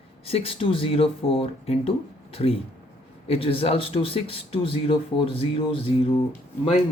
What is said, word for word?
six two zero four into three. It results to six two zero four zero zero minus